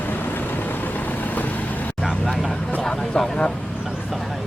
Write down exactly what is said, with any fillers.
สามไร่สองครับสองไร่